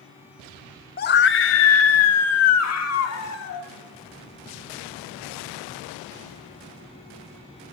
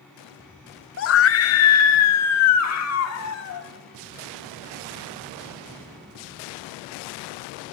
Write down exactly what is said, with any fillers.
(no speech)